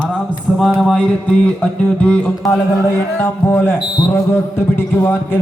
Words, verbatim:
ആറാം സമാനം ആയിരത്തി അഞ്ഞൂറ്റി ഒന്നാളുകളുടെ എണ്ണം പോലെ പുറകോട്ട് പിടിക്കുവാൻ